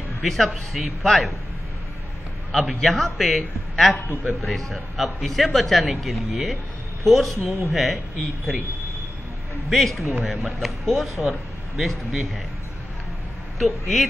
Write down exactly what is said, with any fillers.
Bishop सी five. अब यहाँ पे एफ टू पे प्रेशर। अब इसे बचाने के लिए फोर्स मूव है ई थ्री, बेस्ट मूव है, मतलब फोर्स और बेस्ट भी है। तो ई